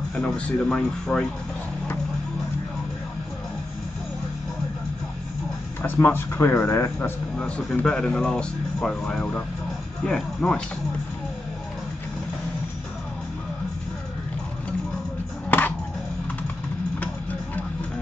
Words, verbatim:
and obviously the main three. That's much clearer there. That's, that's looking better than the last photo I held up. Yeah, nice.